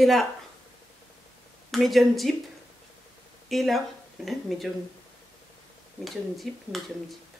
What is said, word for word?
et la medium deep et la hein, medium medium deep medium deep